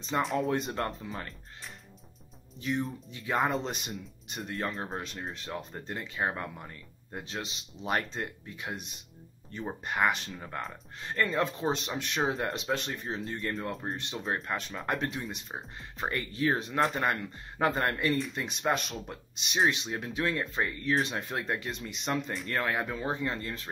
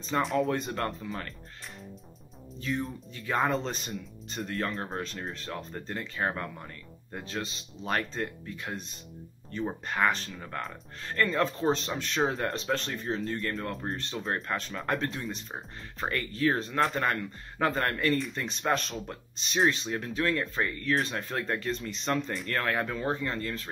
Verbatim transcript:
It's not always about the money. You, you gotta listen to the younger version of yourself that didn't care about money, that just liked it because you were passionate about it. And of course, I'm sure that, especially if you're a new game developer, you're still very passionate about it. I've been doing this for, for eight years, and not that I'm not that I'm anything special, but seriously, I've been doing it for eight years, and I feel like that gives me something. You know, like I've been working on games for